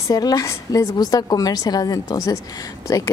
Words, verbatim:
hacerlas, les gusta comérselas, entonces pues hay que